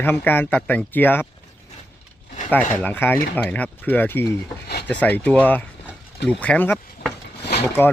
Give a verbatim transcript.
ทำการตัดแต่งเกียร์ครับใต้แผ่นหลังคานิดหน่อยนะครับเพื่อที่จะใส่ตัวลูปแคมครับอุปกรณ์